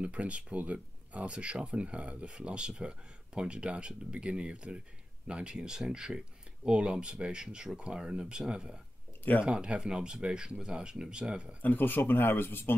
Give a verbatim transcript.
The principle that Arthur Schopenhauer, the philosopher, pointed out at the beginning of the nineteenth century: all observations require an observer. Yeah. You can't have an observation without an observer. And of course Schopenhauer was responsible